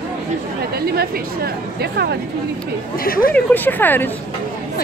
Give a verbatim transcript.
هذا اللي ما فيهش الدقه غادي تولي فيه. ويلي كلشي خارج.